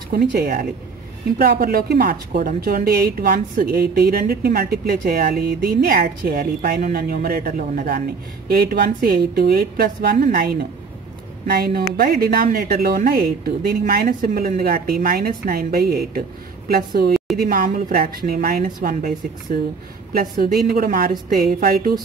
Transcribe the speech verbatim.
మార్చుకుని చేయాలి. ఇంప్రాపర్లోకి మార్చుకోవడం. చూడండి ఎయిట్ వన్స్ ఎయిట్, ఈ రెండింటిని మల్టిప్లై చేయాలి, దీన్ని యాడ్ చేయాలి పైన ఉన్న న్యూమరేటర్లో ఉన్నదాన్ని. Eight once eight, eight plus one nine, nine by డినామినేటర్లో ఉన్న ఎయిట్, దీనికి మైనస్ సింబల్ ఉంది కాబట్టి minus nine by eight, plus ఇది మామూలు fraction minus one by six, plus దీన్ని కూడా మారిస్తే ఫైవ్ టూ